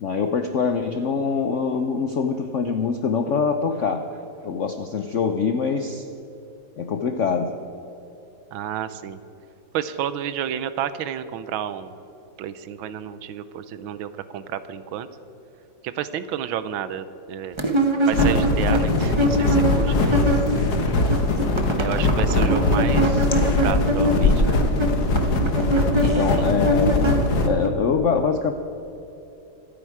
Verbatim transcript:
Não, eu particularmente não, eu não sou muito fã de música não para tocar. Eu gosto bastante de ouvir, mas é complicado. Ah, sim. Pois você falou do videogame, eu tava querendo comprar um Play cinco, ainda não tive oportunidade, não deu pra comprar por enquanto. Porque faz tempo que eu não jogo nada. É, vai sair o G T A, né? Não sei se você curte. Eu acho que vai ser o jogo mais comprado, provavelmente. Então, é, é, eu basicamente